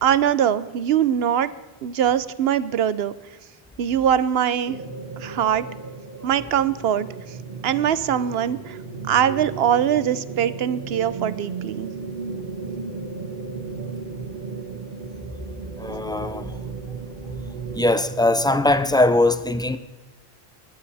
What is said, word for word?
Another, you not just my brother, you are my heart, my comfort, and my someone I will always respect and care for deeply. Uh, yes, uh, sometimes I was thinking